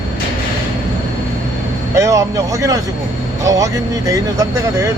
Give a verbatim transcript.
에어 압력 확인하시고 다 확인이 되어 있는 상태가 돼야